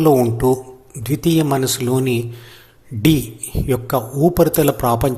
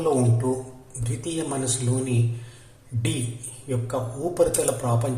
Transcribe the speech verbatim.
లో ఉంటూ ద్వితీయ మనసులోని డి యొక్క ఉపరితల ప్రాపంచ